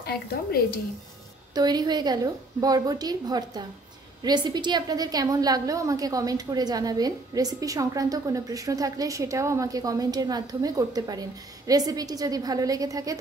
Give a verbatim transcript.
একদম রেডি। তৈরি হয়ে গেল বরবটির ভর্তা। রেসিপিটি আপনাদের কেমন লাগলো আমাকে কমেন্ট করে জানাবেন। রেসিপি সংক্রান্ত কোনো প্রশ্ন থাকলে সেটাও আমাকে কমেন্টের মাধ্যমে করতে পারেন। রেসিপিটি যদি ভালো লেগে থাকে